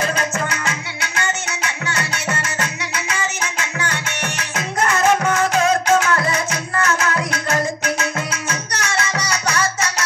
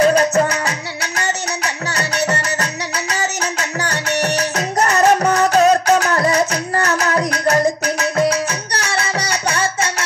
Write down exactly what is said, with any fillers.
சிங்காரம்மா கோர்த்த மக சின்ன மாறி கழுத்தினிலே